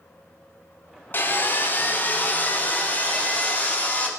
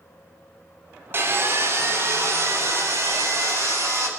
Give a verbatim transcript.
(no speech)